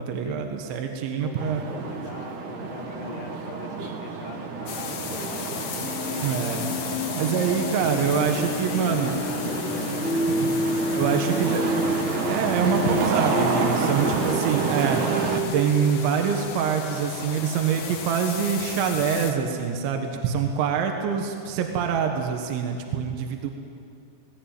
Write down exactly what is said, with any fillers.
tá ligado? Certinho pra... É. Mas aí, cara, eu acho que, mano... Eu acho que... É, é uma pousada, né? São, tipo assim, é... Tem vários quartos, assim, eles são meio que quase chalés, assim, sabe? Tipo, são quartos separados, assim, né? Tipo, indivíduo...